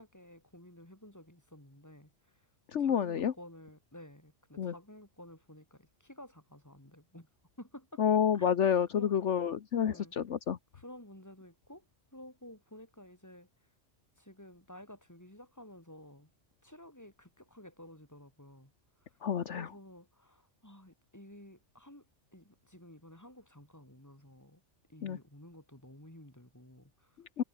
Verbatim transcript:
하게 고민을 해본 적이 있었는데 승무원을요? 사백육 번을 네. 근데 네. 사백육 번을 보니까 이제 키가 작아서 안 되고 어, 맞아요. 저도 그런 그거 네. 생각했었죠. 맞아. 그런 문제도 있고 그러고 보니까 이제 지금 나이가 들기 시작하면서 체력이 급격하게 떨어지더라고요. 어, 맞아요. 그래서 아, 이 한, 이- 지금 이번에 한국 잠깐 오면서 네. 이 오는 것도 너무 힘들고